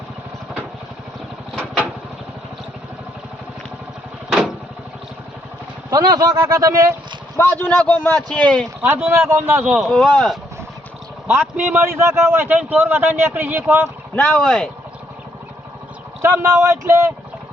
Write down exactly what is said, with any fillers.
કોના છો કાકા તમે? બાજુના ગામમાં છીએ. બાજુના ગામના છો? ઓહ. બાતમી મળી શકે હોય છે ચોર વધારે નીકળી છે કોક? ના હોય. ચમ ના હોય એટલે